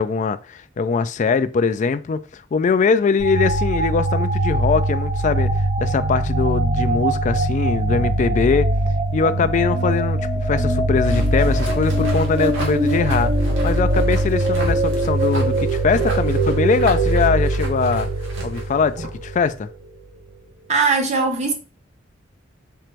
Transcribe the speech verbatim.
alguma, alguma série, por exemplo. O meu mesmo, ele, ele assim, ele gosta muito de rock, é muito, sabe, dessa parte do, de música, assim, do M P B. E eu acabei não fazendo, tipo, festa surpresa de tema, essas coisas, por conta dele com medo de errar. Mas eu acabei selecionando essa opção do, do Kit Festa, Camila, foi bem legal. Você já, já chegou a ouvir falar desse Kit Festa? Ah, já ouvi